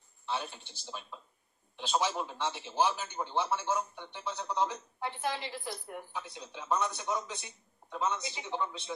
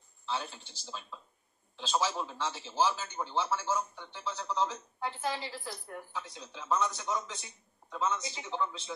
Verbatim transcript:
RF temperature নিচে find করো। তাহলে সবাই বলবেন না দেখে ওয়ার্ম অ্যান্টিবডি, ওয়ার্ম মানে গরম, তাহলে টেম্পারেচার কত হবে thirty seven degree Celsius thirty seven. তাহলে বাংলাদেশে গরম বেশি, তাহলে বাংলাদেশে যদি গরম বেশি